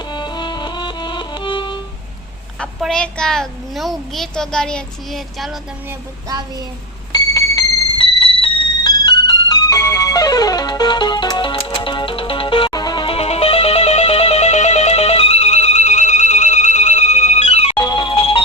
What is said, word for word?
આપણે એક નવું ગીત વગાડીએ છીએ, ચાલો તમને બતાવીએ.